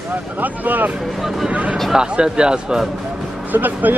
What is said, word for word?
اصفر احسنت يا اصفر.